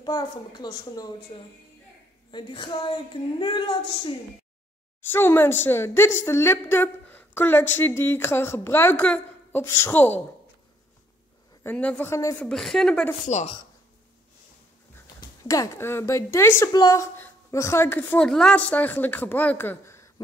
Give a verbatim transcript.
Een paar van mijn klasgenoten. En die ga ik nu laten zien. Zo mensen, dit is de Lipdub collectie die ik ga gebruiken op school. En uh, we gaan even beginnen bij de vlag. Kijk, uh, bij deze vlag ga ik het voor het laatst eigenlijk gebruiken.